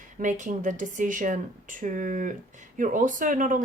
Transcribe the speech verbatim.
making the decision to, you're also not only